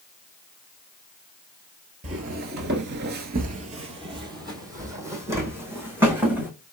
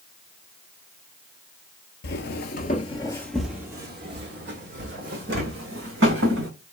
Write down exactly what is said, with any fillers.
(no speech)